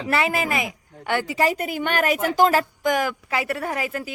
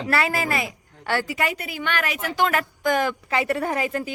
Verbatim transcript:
नाही नाही नाही ती काहीतरी मारायचं तोंडात काहीतरी धरायचं